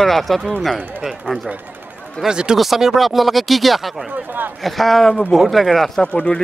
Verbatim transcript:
ৰাস্তাটো নাই অঞ্চল জিতু গোস্বামীৰ পৰা আপোনালোকে কি কি আশা কৰে? আশা বহুত লাগে ৰাস্তা পদূলি